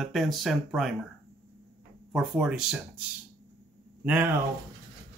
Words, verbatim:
a ten cent primer for forty cents. Now,